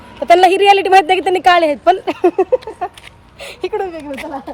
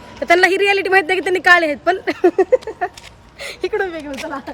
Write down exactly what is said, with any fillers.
त्यांना ही रियालिटी माहित नाही की त्यांनी काळे आहेत पण इकडून वेगळं चला